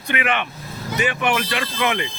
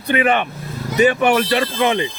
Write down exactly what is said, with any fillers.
శ్రీరామ్ దీపావళి జరుపుకోవాలి.